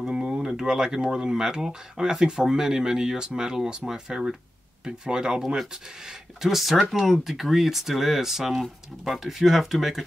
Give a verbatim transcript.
the Moon, and do I like it more than Metal? I mean, I think for many, many years Metal was my favorite Pink Floyd album. It, to a certain degree it still is, um, but if you have to make a